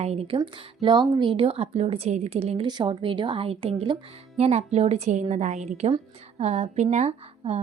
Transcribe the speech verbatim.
ആയിരിക്കും. Long video upload ചെയ്തിട്ടില്ലെങ്കിൽ short video ആയിട്ടെങ്കിലും ഞാൻ അപ്ലോഡ് ചെയ്യുന്നതായിരിക്കും. പിന്നെ